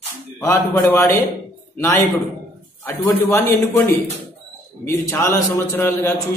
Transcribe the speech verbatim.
పాటుపడేవాడే నాయకుడు. అటువంటి వాడిని ఎన్నుకోండి. మీరు చాలా సంవత్సరాలుగా చూసి